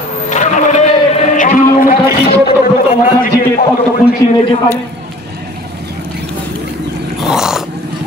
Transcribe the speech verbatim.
Mukherjee